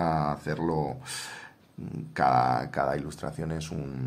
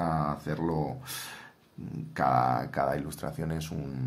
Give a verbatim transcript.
hacerlo, cada, cada ilustración es un,